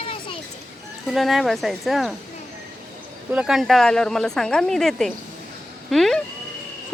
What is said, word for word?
तुला नाही बसायचं? तुला कंटाळा आल्यावर मला सांगा, मी देते. हम्म